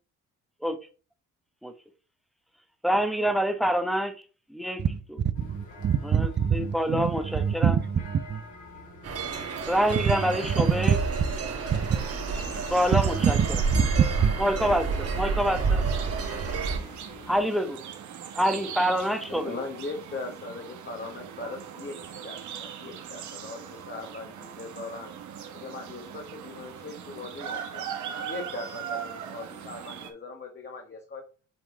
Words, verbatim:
اوکی اوکی رای میگیرم برای فرانک یک دو. مرسی بالا متشکرم. رای میگیرم برای شعبه بالا متشکرم. مایکا بسته مایکا بسته. علی بگو. علی فرانک شعبه. من یک درصد اگه فرانک برای یک درصد یک درصد آقای درصد بذارم یه من ایسکا که بیمونیتی تو بازی یک درصد اگه سرمندی بذارم باید بگم اگه ایسکا